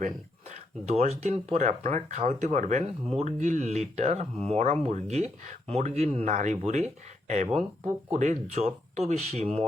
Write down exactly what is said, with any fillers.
দশ দিন পরে আপনারা খাওয়াতে পারবেন মুরগির লিটার, মরা মুরগি, মুরগির নাড়ি বুড়ি এবং পুকুরে যত বেশি